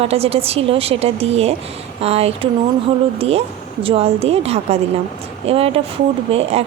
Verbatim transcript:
বাটা যেটা ছিল সেটা দিয়ে একটু নুন হলুদ দিয়ে জল দিয়ে ঢাকা দিলাম। এবার এটা ফুটবে। এক